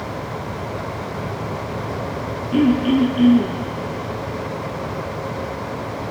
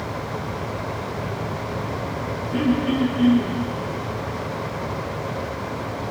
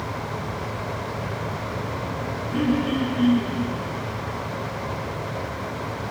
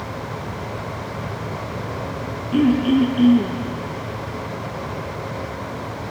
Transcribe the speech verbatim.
(no speech)